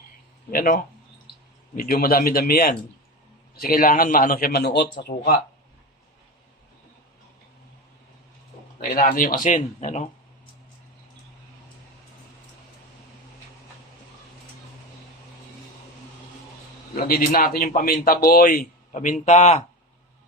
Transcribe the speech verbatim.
Yan o. Medyo madami-dami yan. Kasi kailangan maano siya manuot sa suka. Kailangan na yung asin. Ano? Lagyan din natin yung paminta, boy. Paminta.